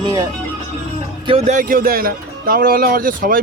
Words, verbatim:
নিয়ে কেউ দেয় কেউ দেয় না, তা আমরা বললাম আমার যে সবাই